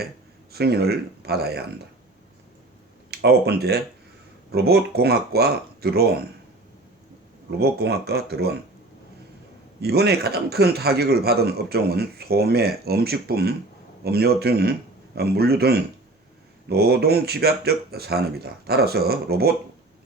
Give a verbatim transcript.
승인을 받아야 한다. 아홉 번째, 로봇공학과 드론. 로봇공학과 드론. 이번에 가장 큰 타격을 받은 업종은 소매, 음식품, 음료 등, 물류 등 노동 집약적 산업이다. 따라서 로봇